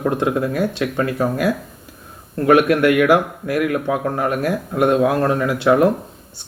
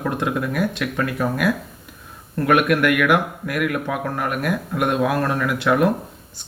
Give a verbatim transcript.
கொடுத்துருக்குதுங்க, check பண்ணிக்கோங்க. உங்களுக்கு இந்த இடம் நேரில் பார்க்கணுனாலுங்க அல்லது வாங்கணும்னு நினச்சாலும்